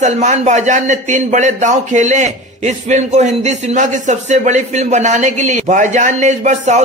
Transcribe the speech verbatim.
सलमान भाईजान ने तीन बड़े दांव खेले इस फिल्म को हिंदी सिनेमा की सबसे बड़ी फिल्म बनाने के लिए। भाईजान ने इस बार साउथ